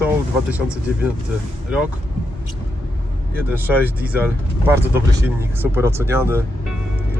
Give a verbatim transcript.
To dwa tysiące dziewiąty rok, jeden przecinek sześć diesel, bardzo dobry silnik, super oceniany.